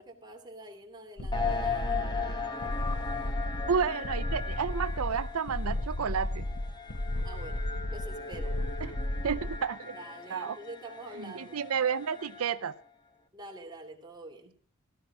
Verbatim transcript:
que pase de ahí en adelante. Bueno, y te, es más, te voy hasta mandar chocolate. Ah, bueno, pues espero. Dale, dale, chao. Entonces estamos hablando. Y si me ves, me etiquetas. Dale, dale, todo bien.